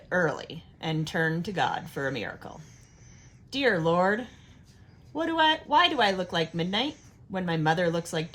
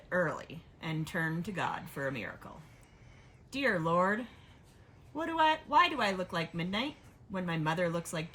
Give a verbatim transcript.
early and turn to God for a miracle. Dear Lord, what do I, why do I look like midnight when my mother looks like